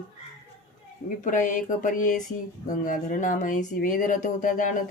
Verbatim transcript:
विप्रयेक पर्येसी गंगाधर नामयसी वेदरत होता जाणते